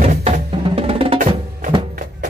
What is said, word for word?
(no speech)